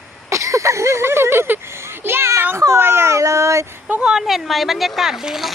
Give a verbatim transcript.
นี่น้องตัวใหญ่เลยทุกคนเห็นไหมบรรยากาศดีมาก